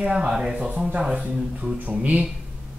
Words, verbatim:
해양 아래에서 성장할 수 있는 두 종이